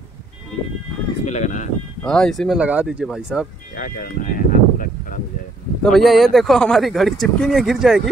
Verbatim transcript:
इसमें लगाना है? हाँ इसी में लगा दीजिए भाई साहब। क्या करना है, हाथ पूरा खराब हो जाएगा। तो भैया ये देखो हमारी घड़ी चिपकी नहीं है, गिर जाएगी।